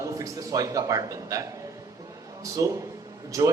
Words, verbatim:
वो फिर से सॉइल का पार्ट बनता है। सो so, जो